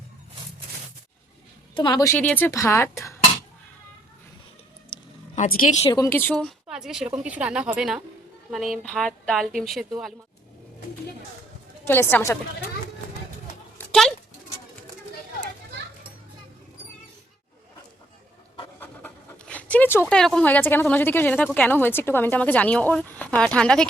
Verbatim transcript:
তো মা বসিয়ে দিয়েছে ভাত। আজকে সেরকম কিছু আজকে সেরকম কিছু রান্না হবে না, মানে ভাত, ডাল, ডিম সেদ্ধ, আলু। চলে এসছে আমার সাথে, চল। চিনি চোখটা এরকম হয়ে গেছে কেন, তোমরা যদি কেউ জেনে থাকো কেন হয়েছে একটু কমেন্টে আমাকে জানিও। ওর ঠান্ডা থেকে